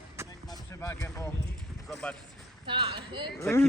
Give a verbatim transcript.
Na przewagę, bo zobaczcie. Tak.